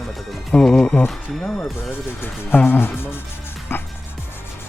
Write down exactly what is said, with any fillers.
പറ്റത്തുള്ളൂ. ചിങ്ങാൻ കുഴപ്പമില്ല, അതൊക്കെ തേച്ച് വെച്ചു.